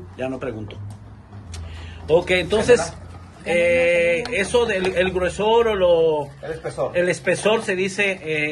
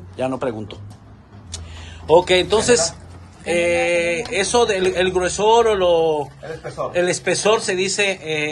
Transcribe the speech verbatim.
Ya no pregunto. Ok, entonces, eh, eso del el gruesor o lo, el espesor, el espesor se dice... Eh,